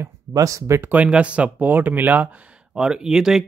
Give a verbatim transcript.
बस बिटकॉइन का सपोर्ट मिला और ये तो एक